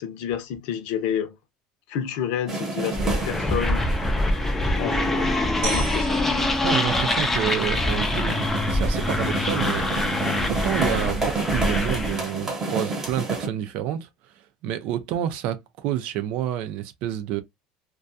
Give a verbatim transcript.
cette diversité, je dirais, heu, culturelle, cette diversité de personnes. Je pense que c'est vraiment important. Ouais, j'ai l'impression que, heu, c'est assez paradoxal, mais autant il y a beaucoup plus de monde et on croise plein de personnes différentes, mais autant ça cause chez moi une espèce de